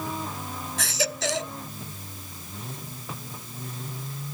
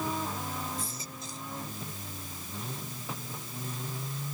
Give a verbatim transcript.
(no speech)